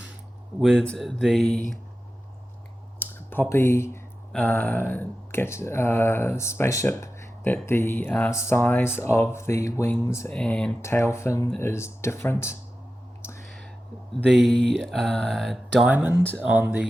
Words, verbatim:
with the Poppy uh, get uh, spaceship, that the uh, size of the wings and tail fin is different. The uh, diamond on the